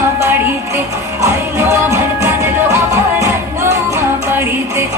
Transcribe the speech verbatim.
বাড়িতে আইলো আমার কানলো আমার আল্লাহ বাড়িতে।